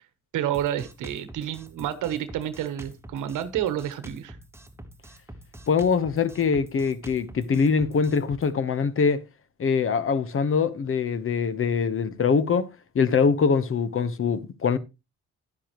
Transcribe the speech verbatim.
Pero ahora este Tilín mata directamente al comandante o lo deja vivir. Podemos hacer que, que, que, que Tilín encuentre justo al comandante eh, a- abusando de, de- de- del trabuco y el trabuco con su, con su, con